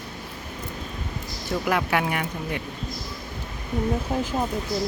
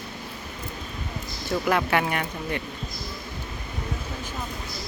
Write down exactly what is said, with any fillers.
โชคลาภการงานสำเร็จยังไม่ค่อยชอบเลย